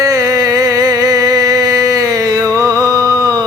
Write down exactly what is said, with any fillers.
ও